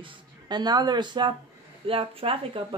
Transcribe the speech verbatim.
And now there's lap, lap traffic up